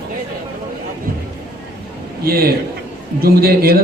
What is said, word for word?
ये जो मुझे